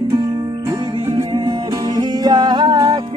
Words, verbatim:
Ibineriak